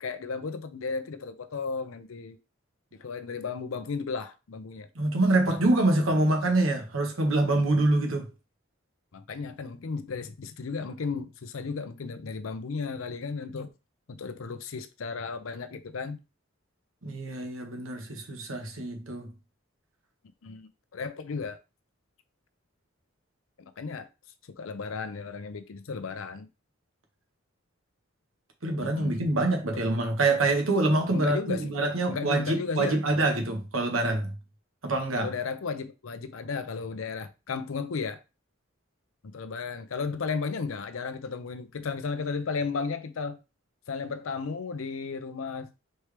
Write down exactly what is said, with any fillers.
kayak di bambu tuh dia nanti dipotong-potong, nanti dikeluarin dari bambu, bambunya dibelah bambunya. Oh, cuman repot juga masih kalau mau makannya ya, harus ngebelah bambu dulu gitu. Makanya kan mungkin dari di situ juga mungkin susah juga mungkin dari bambunya kali kan untuk untuk diproduksi secara banyak gitu kan. Iya iya benar sih, susah sih itu. Mm-mm. Repot juga. Ya, makanya suka lebaran ya orang yang bikin itu lebaran. Tapi lebaran yang bikin banyak berarti lemang. Kayak kayak itu lemang tuh Enggak berat juga sih. ibaratnya Enggak, enggak wajib juga sih. wajib ada gitu kalau lebaran. Apa enggak? Kalau daerahku wajib wajib ada kalau daerah kampung aku ya untuk lebaran. Kalau di Palembangnya enggak, jarang kita temuin. Kita misalnya kita di Palembangnya kita misalnya bertamu di rumah